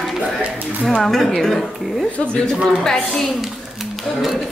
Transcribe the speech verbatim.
Your mama gave it to you. So beautiful packing. So beautiful.